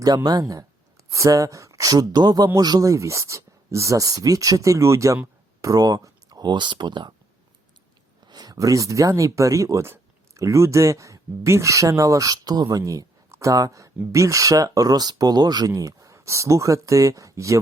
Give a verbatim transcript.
Для мене це чудова можливість засвідчити людям про Господа. В різдвяний період люди більше налаштовані та більше розположені слухати Євангелія